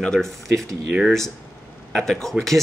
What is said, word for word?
another fifty years at the quickest